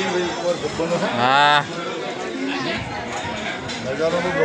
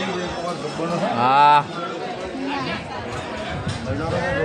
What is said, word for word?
હા